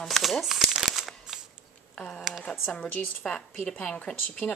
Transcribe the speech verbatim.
onto this. Uh, I got some reduced fat Peter Pan crunchy peanut